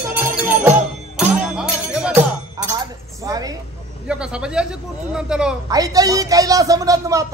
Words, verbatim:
స్వామి ఈ యొక్క సభ చేసి కూర్చున్నంతలో అయితే ఈ కైలాసమునందు మాత్రం